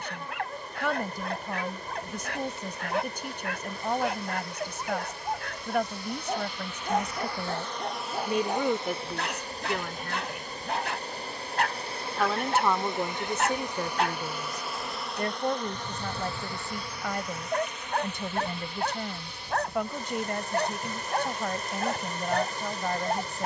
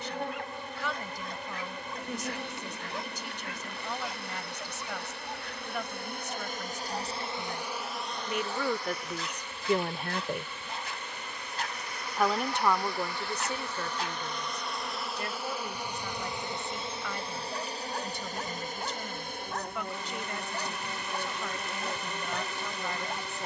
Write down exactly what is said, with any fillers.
commenting upon the school system, the teachers, and all other matters discussed, without the least reference to Miss Picolet, made Ruth, at least, feel unhappy. Helen and Tom were going to the city for a few days. Therefore, Ruth was not likely to see either until the end of the term. If Uncle Jabez had taken to heart anything that Aunt Elvira had said,